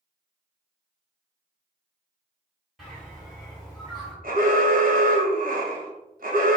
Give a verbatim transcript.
(no speech)